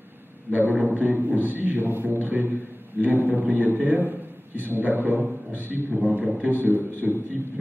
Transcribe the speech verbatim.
La volonté aussi, j'ai rencontré les propriétaires qui sont d'accord aussi pour implanter ce, ce type